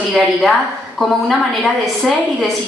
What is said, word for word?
solidaridad como una manera de ser y de